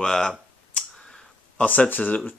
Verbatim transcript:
uh, I'll set to